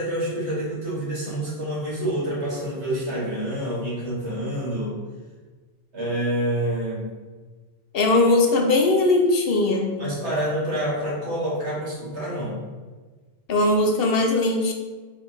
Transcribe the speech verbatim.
Eu acho que eu já devo ter ouvido essa música uma vez ou outra passando pelo Instagram, alguém cantando. É, É uma música bem lentinha. mas parando pra, pra colocar pra escutar, não. É uma música mais lentinha.